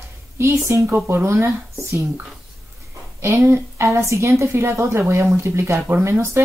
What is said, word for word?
y cinco por una, cinco. En, a la siguiente fila dos le voy a multiplicar por menos tres.